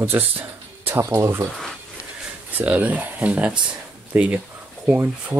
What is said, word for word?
will just topple over. So, and that's the horn for